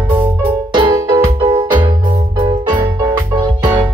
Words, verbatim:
(no speech)